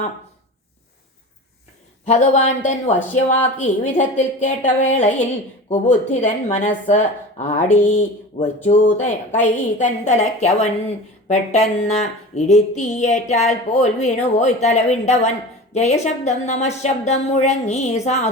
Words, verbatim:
ഭഗവാൻ തൻ വശ്യവാക്കി ഈ വിധത്തിൽ കേട്ട വേളയിൽ കുബുദ്ധിതൻ മനസ്സ് ആടി വച്ചു കൈ തൻ തലയ്ക്കവൻ പെട്ടെന്ന് ഇടിത്തീയേറ്റാൽ പോൽ വീണുപോയി തലവിണ്ടവൻ. ജയശബ്ദം നമശബ്ദം മുഴങ്ങി സാ